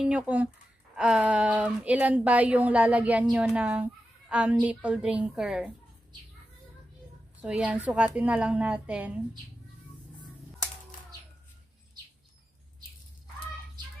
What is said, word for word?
Inyo kung um, ilan ba yung lalagyan nyo ng um, nipple drinker. So yan, sukatin na lang natin.